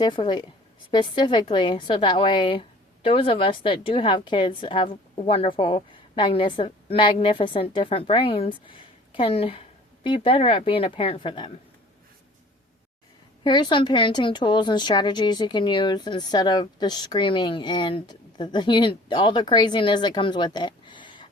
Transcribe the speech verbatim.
specifically, specifically so that way those of us that do have kids have wonderful, magnific- magnificent, different brains can be better at being a parent for them. Here are some parenting tools and strategies you can use instead of the screaming and the, the, all the craziness that comes with it.